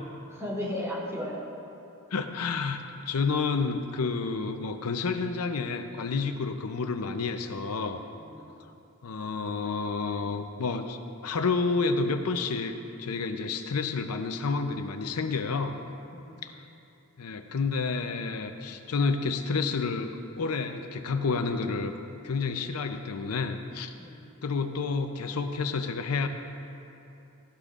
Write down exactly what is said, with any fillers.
네. 안 키워요? 저는 그 뭐 건설 현장에 관리직으로 근무를 많이 해서 어 뭐 하루에도 몇 번씩 저희가 이제 스트레스를 받는 상황들이 많이 생겨요. 예, 근데 저는 이렇게 스트레스를 오래 이렇게 갖고 가는 거를 굉장히 싫어하기 때문에, 그리고 또 계속해서 제가 해야